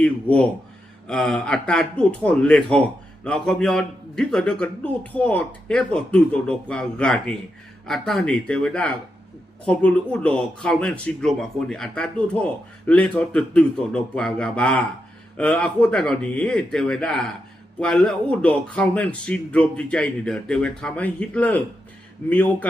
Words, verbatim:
wo ata du tho le tho nó không nhớ đi tới đó cái du tho thế tổ từ tổ độc gà này ata này thế vậy đó khôngรู้อุดร Kalman syndrome อ่ะคนนี้อัตราดูท่อเลทอตื่นตื่นตัวดอกปลากาบาเอออาคนแต่ตอนนี้เทวดาว่าแล้วอุดร Kalman syndrome ที่ใจนี่เด้อเทวดาทำให้ฮิตเลอร์มีโอกาส